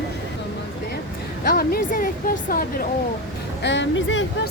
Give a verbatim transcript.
Daha Mirzə Əkbər Sabir o. Mirzə Əkbər